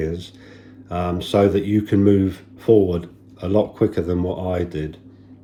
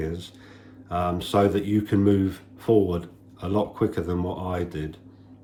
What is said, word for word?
is, um, so that you can move forward a lot quicker than what I did.